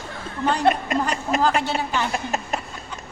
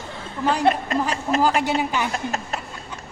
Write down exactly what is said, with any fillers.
Kumain ka, kumuha, kumuha ka dyan ng kanin.